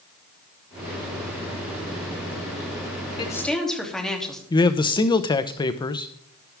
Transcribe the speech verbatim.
It stands for financial. You have the single tax papers,